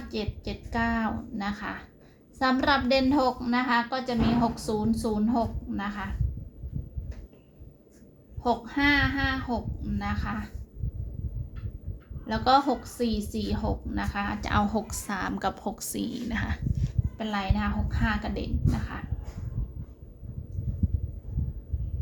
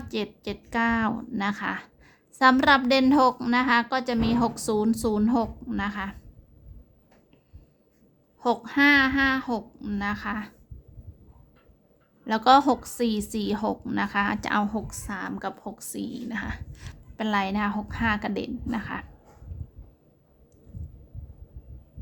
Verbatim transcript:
เจ็ด เจ็ดเก้านะคะสำหรับเด่นหกนะคะก็จะมีหกศูนย์ ศูนย์หกนะคะหกห้า ห้าหกนะคะแล้วก็หกสี่ สี่หกนะคะจะเอาหกสามกับหกสี่นะคะเป็นไรนะคะหกห้ากระเด็นนะคะ